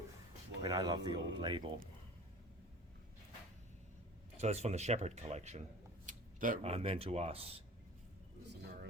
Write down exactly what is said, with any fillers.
I mean, I love the old label. So that's from the Shepherd collection. That and then to us.